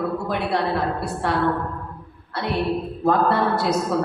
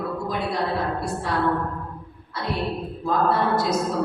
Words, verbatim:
మొక్కుబడిగానే అర్పిస్తాను అని వాగ్దానం చేసుకున్నారు.